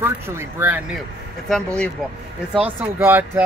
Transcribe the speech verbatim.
virtually brand new. It's unbelievable. It's also got uh,